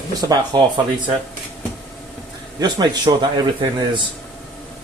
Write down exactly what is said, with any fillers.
just about half a litre. Just make sure that everything is